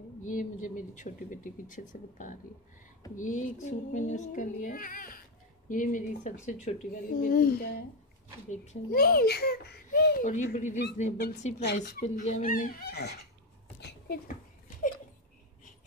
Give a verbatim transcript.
ये मुझे मेरी छोटी बेटी पीछे से बता रही है। ये एक सूट मैंने उसका लिया। ये मेरी सबसे छोटी वाली बेटी का है, देखेंगे। और ये बड़ी रिजनेबल सी प्राइस पे लिया मैंने।